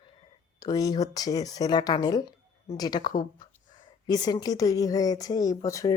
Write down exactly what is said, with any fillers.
তো এই হচ্ছে সেলা টানেল, যেটা খুব রিসেন্টলি তৈরি হয়েছে এই বছরের